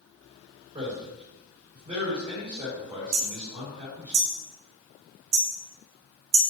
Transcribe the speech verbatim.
Brethren, if there is any sacrifice in these unhappy